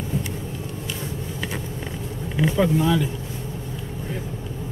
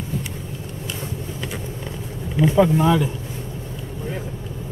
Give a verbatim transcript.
Мы погнали.